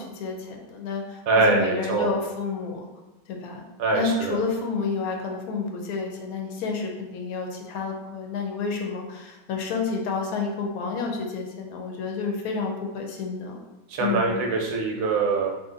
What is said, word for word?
阶层的，那而且哎，每个人都有没错。父母，对吧？哎，但是除了是。父母以外，可能父母不借钱，那你现实肯定也有其他的朋友，那你为什么能升级到向一个网友去借钱呢？我觉得就是非常不可信的。相当于这嗯。个是一个